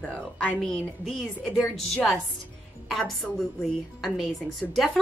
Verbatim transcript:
though. I mean, these, they're just absolutely amazing. So definitely